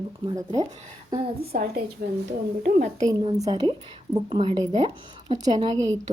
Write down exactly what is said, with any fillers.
Book ಮಾಡಿದ್ರೆ ನಾನು ಅದು ಸಾಲ್ಟೇಜ್ ಬಂತು ಅಂದ್ಬಿಟ್ಟು ಮತ್ತೆ ಇನ್ನೊಂದು ಸಾರಿ ಬುಕ್ ಮಾಡಿದೆ. ಅದು ಚೆನ್ನಾಗೇ ಇತ್ತು.